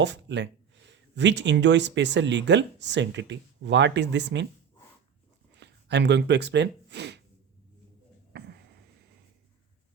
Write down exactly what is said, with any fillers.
of land, which enjoys special legal sanctity. What is this mean? I am going to explain.